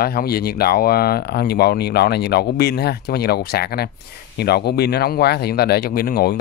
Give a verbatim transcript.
Đấy, không gì nhiệt độ uh, nhiệt độ nhiệt độ này nhiệt độ của pin ha, chứ không phải nhiệt độ cục sạc anh em. Nhiệt độ của pin nó nóng quá thì chúng ta để cho pin nó nguội